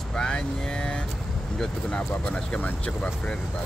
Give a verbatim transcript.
Espagne ndio tuko na hapa hapa nashika mancheko ba friend ba